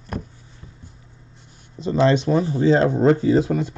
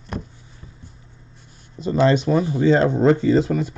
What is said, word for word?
It's a nice one. We have rookie. This one is